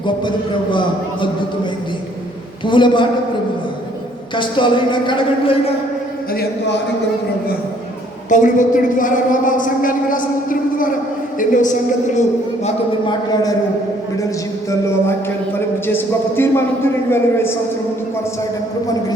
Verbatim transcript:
గొప్పది ప్రభువా, అద్భుతమైంది. పూల బాట ప్రభువా, కష్టాలైనా కడగండ్లైనా అది ఎంతో ఆనందం ప్రభువా. పౌలు భక్తుడి ద్వారా రోమా సంఘానికి రాసిన ఉత్తరం ద్వారా ఎన్నో సంగతులు మాతో మీరు మాట్లాడారు. బిడ్డల జీవితాల్లో వాక్యాలు పలుకులు చేసి గొప్ప తీర్మానం రెండు వేల ఇరవై సంవత్సరం ముందు కొనసాగడానికి కృపను